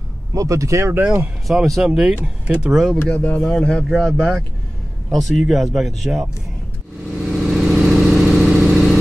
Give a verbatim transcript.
I'm gonna put the camera down, find me something to eat, hit the road. We got about an hour and a half drive back. I'll see you guys back at the shop.